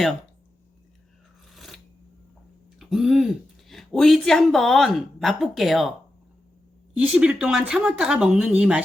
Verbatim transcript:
음, 오이지 한번 맛볼게요. 이십 일 동안 참았다가 먹는 이 맛이